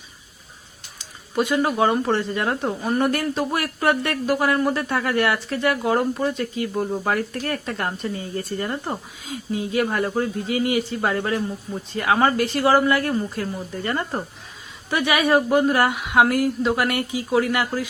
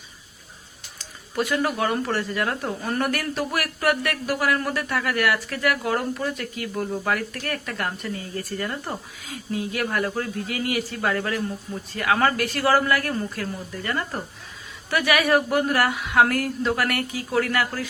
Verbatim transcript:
প্রচন্ড গরম পড়েছে জানো তো। অন্যদিন তবু একটু অর্ধেক দোকানের মধ্যে থাকা যায়, আজকে যা গরম পড়েছে কি বলবো। বাড়ির থেকে একটা গামছা নিয়ে গেছি জানো তো, নিয়ে গিয়ে ভালো করে ভিজিয়ে নিয়েছি, বারে বারে মুখ মুছছি। আমার বেশি গরম লাগে মুখের মধ্যে জানো তো। তো যাই হোক বন্ধুরা, আমি দোকানে কি করি না করি